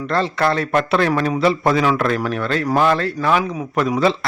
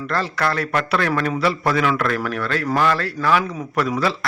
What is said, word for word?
என்றால் காலை பத்தரை மணி முதல் பதினொன்றரை மணி வரை, மாலை நான்கு முப்பது முதல்